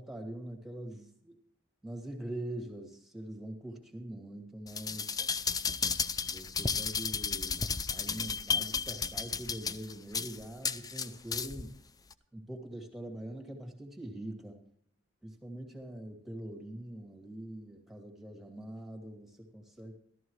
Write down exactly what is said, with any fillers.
estariam naquelas, nas igrejas, eles vão curtir muito, mas você pode alimentar, despertar esse desejo neles já de conhecerem um pouco da história baiana, que é bastante rica, principalmente o Pelourinho ali, a casa de Jorge Amado. Você consegue